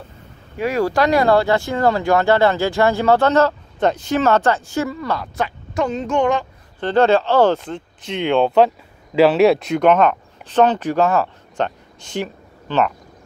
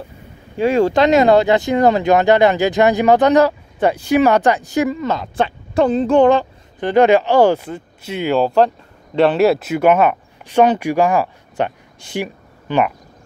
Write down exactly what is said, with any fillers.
由于有单电头加新热门九行加两节全新毛专车，在新马站新马站通过了，是六点二十九分，两列莒光号，双莒光号在新马